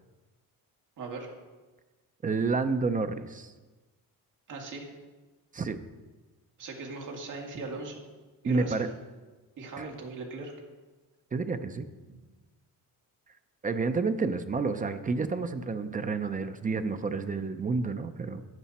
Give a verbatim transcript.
A ver. Lando Norris. Ah, sí. Sí. O sea que es mejor Sainz y Alonso. Y Me Russell. parece. Y Hamilton y Leclerc. Yo diría que sí. Evidentemente no es malo. O sea, aquí ya estamos entrando en un terreno de los diez mejores del mundo, ¿no? Pero.